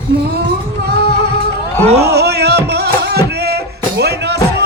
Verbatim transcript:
ও